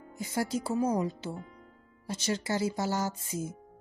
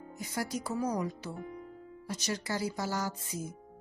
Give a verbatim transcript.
e fatico molto a cercare i palazzi